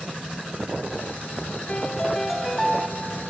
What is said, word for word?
(no speech)